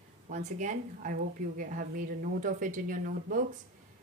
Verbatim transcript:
Once again, I hope you have made a note of it in your notebooks.